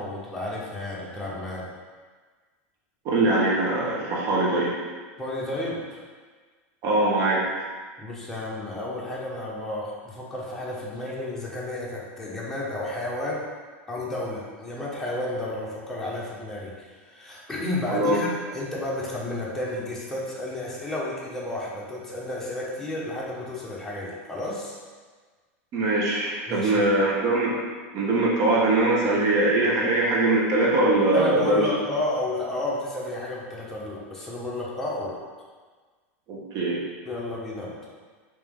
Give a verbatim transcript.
وتبقى عارفها يعني بتلعب معانا. قول لي عليها، اشرحها لي طيب. فاضي طيب. اه، معاك. بص يا عم، أول حاجة أنا ب- بفكر في حاجة في دماغي، إذا كان هي كانت جماد أو حيوان أو دولة. جماد، حيوان، دولة، بفكر عليها في دماغي. خلاص. بعديها أنت بقى بتخمنها، بتعمل جيس، تقعد تسألني أسئلة وليك إجابة واحدة، تقعد تسألني أسئلة كتير لحد ما توصل للحاجة دي. خلاص؟ ماشي. طب ماشي. ن- من ضمن من ضمن القواعد ان انا اسال هي اي ح- اي حاجه من الثلاثه أنا ولا بقول لك بلاش؟ أه أو لأ. أه بتسأل هي حاجة من التلاتة ولا لأ، بس أنا بقول لك أه أو لأ. اوكي. يلا بينا أبدأ.